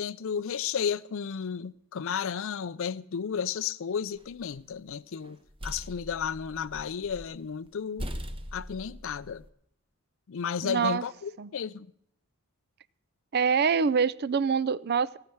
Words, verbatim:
dentro recheia com camarão, verdura, essas coisas, e pimenta, né? Que o, as comidas lá no, na Bahia é muito apimentada. Mas é Nossa. bem bom mesmo. É, eu vejo todo mundo... Nossa,